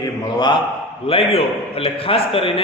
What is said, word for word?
મળવા લાગ્યો. એટલે ખાસ કરીને